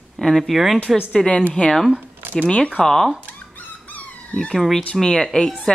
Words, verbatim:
And if you're interested in him, give me a call. You can reach me at eight seven